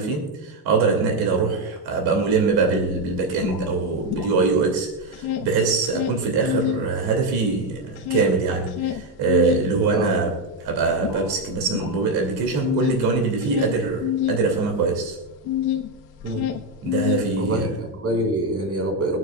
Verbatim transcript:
فيه اقدر اتنقل اروح ابقى ملم بقى بال- بالباك اند او باليو اي يو اكس، مم. بحيث اكون في الاخر هدفي مم. كامل يعني، مم. آه، اللي هو انا ابقى بمسك بس موبايل ابلكيشن كل الجوانب اللي فيه قادر مم. قادر افهمها كويس. مم. مم. ده هدفي. والله والله يعني، يا رب يا رب